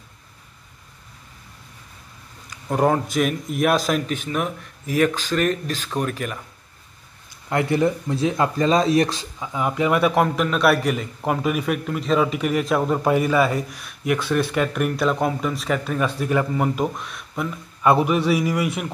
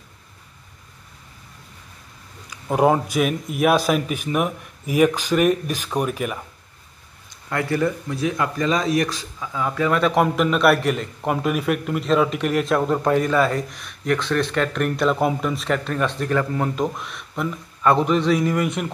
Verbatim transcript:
Röntgen या सायंटिस्टनं X ray डिस्कवर केला. काय केलं म्हणजे आपल्याला एक्स आपल्याला माहिती आहे कॉम्प्टननं काय केलं आहे. कॉम्प्टन इफेक्ट तुम्ही थिअरॉटिकली याच्या अगोदर पाहिलेला आहे. एक्स रे स्कॅटरिंग त्याला कॉम्प्टन स्कॅटरिंग असं देखील आपण म्हणतो. पण अगोदरचं इन्व्हेन्शन